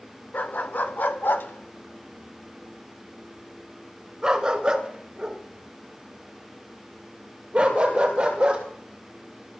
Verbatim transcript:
(no speech)